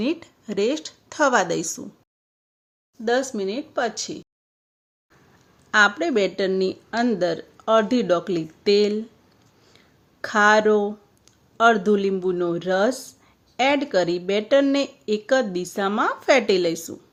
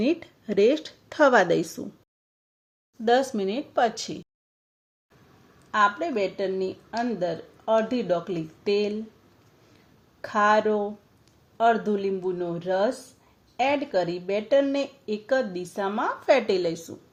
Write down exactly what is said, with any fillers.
Minute rest થવા દઈશું. દસ મિનિટ પછી આપણે બેટરની અંદર અડધી ડોકલી તેલ, ખારો, અડધું લીંબુનો રસ એડ કરી બેટરને એક જ દિશામાં ફેટી લઈશું.